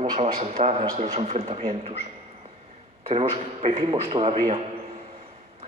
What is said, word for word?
Estamos a las altadas de los enfrentamientos. Tenemos, vivimos todavía